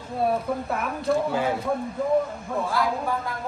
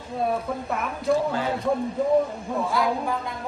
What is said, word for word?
phần tám chỗ, hai phần chỗ, phần sáu.